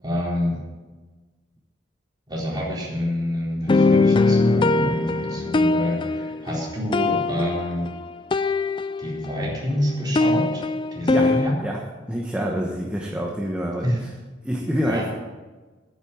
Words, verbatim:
Ähm, also habe ich ein persönliches Problem dazu. Hast du ähm, die Vikings geschaut? Die Ja, Serie? ja, ich habe sie geschaut, genau. Ich ich bin ein